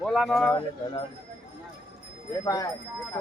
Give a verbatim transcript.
बोला ना